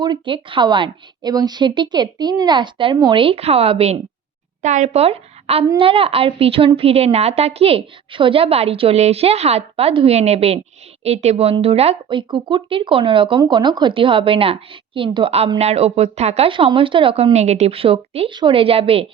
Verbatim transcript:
কুকুরকে খাওয়ান এবং সেটিকে তিন রাস্তার মোড়েই খাওয়াবেন। তারপর আপনারা আর পিছন ফিরে না তাকিয়ে সোজা বাড়ি চলে এসে হাত পা ধুয়ে নেবেন। এতে বন্ধুরা ওই কুকুরটির কোনো রকম কোনো ক্ষতি হবে না, কিন্তু আপনার ওপর থাকা সমস্ত রকম নেগেটিভ শক্তি সরে যাবে।